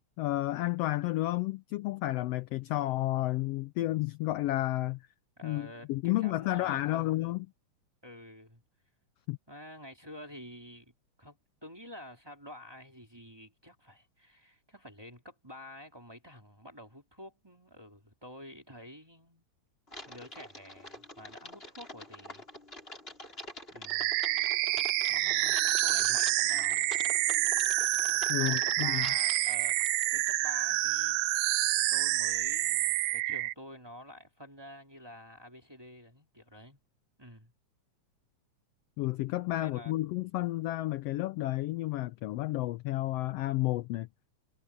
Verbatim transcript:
ờ, an toàn thôi đúng không, chứ không phải là mấy cái trò tiện gọi là ừ, Ờ, đến cái kiểu mức mà sa dạng đọa đâu đúng không. ừ, à, ngày xưa thì không, tôi nghĩ là sa đọa hay gì gì chắc phải chắc phải lên cấp ba ấy, có mấy thằng bắt đầu hút thuốc. Ừ, tôi thấy giới trẻ mà đã hút thuốc rồi thì ừ, nó không không lành mạnh chút nào ấy. Ừ, Hồi cấp ừ, ba ờ, đến cấp ba ấy thì tôi mới cái trường tôi nó lại phân ra như là a bê xê đê đấy, kiểu đấy. Ừ. ừ, thì cấp ba Nên của là tôi cũng phân ra mấy cái lớp đấy, nhưng mà kiểu bắt đầu theo à, a một này,